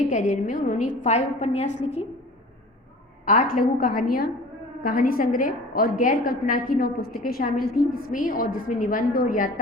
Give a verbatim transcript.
career में उन्होंने five उपन्यास लिखे, आठ लघु कहानियाँ, कहानी संग्रह और गैर कल्पना की नौ पुस्तकें शामिल थीं, जिसमें और जिसमें निबंध और यात्रा